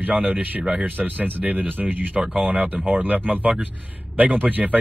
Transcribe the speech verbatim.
Y'all know this shit right here is so sensitive that as soon as you start calling out them hard left motherfuckers, they gonna put you in face